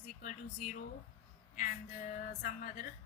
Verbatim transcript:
is equal to zero and uh, some other